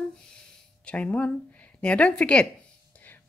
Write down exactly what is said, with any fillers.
chain one. Now don't forget,